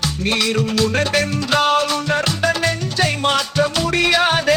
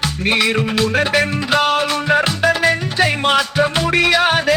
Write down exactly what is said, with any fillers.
நீரும் உணர்வென்றால் உணர்ந்த நெஞ்சை மாற்ற முடியாதே.